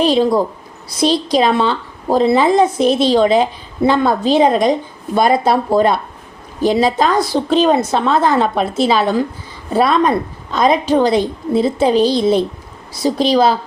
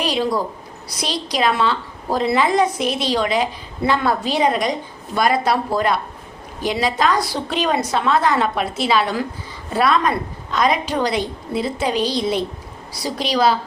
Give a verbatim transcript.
இருங்கோ, சீக்கிரமாக ஒரு நல்ல செய்தியோட நம்ம வீரர்கள் வரத்தான் போகிறா. என்னத்தான் சுக்ரீவன் சமாதானப்படுத்தினாலும் ராமன் அரற்றுவதை நிறுத்தவே இல்லை. சுக்ரீவா,